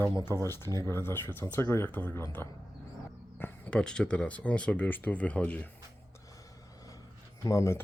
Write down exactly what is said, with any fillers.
montować tylniego LEDa świecącego. Jak to wygląda? Patrzcie teraz, on sobie już tu wychodzi. Mamy